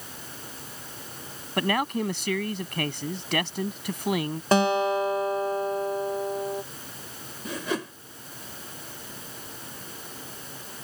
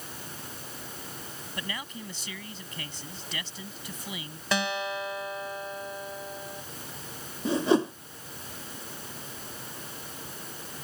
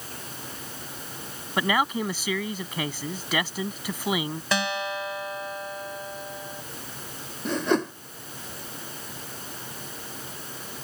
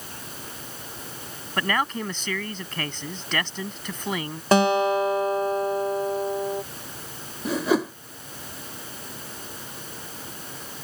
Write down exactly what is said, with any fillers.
But now came a series of cases destined to fling